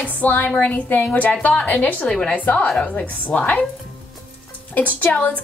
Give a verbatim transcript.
slime or anything, which I thought initially when I saw it, I was like, slime? It's gel, it's